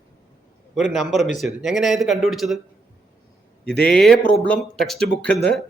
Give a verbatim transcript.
ഒരു number miss ചെയ്തു. എങ്ങനെയാണ് ഇത് കണ്ടുപിടിച്ചത്? ഇതേ പ്രോബ്ലം ടെക്സ്റ്റ് ബുക്കിൽ നിന്ന്